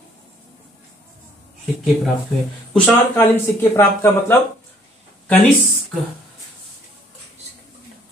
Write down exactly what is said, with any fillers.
सिक्के प्राप्त हुए। कुषाण कालीन सिक्के प्राप्त का मतलब कनिष्क